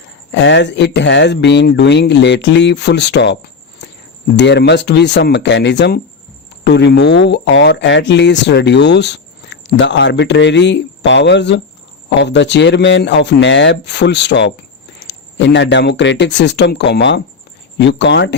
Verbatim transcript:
as it has been doing lately, full stop. There must be some mechanism to remove or at least reduce the arbitrary powers of the chairman of N A B, full stop. In a democratic system, comma, you can't